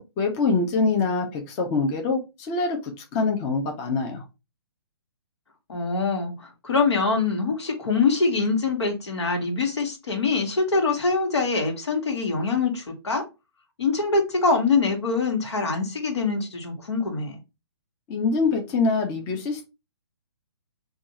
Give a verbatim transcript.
외부 인증이나 백서 공개로 신뢰를 구축하는 경우가 많아요. 어, 그러면 혹시 공식 인증 배지나 리뷰 시스템이 실제로 사용자의 앱 선택에 영향을 줄까? 인증 배지가 없는 앱은 잘 안 쓰게 되는지도 좀 궁금해. 인증 배지나 리뷰 시스템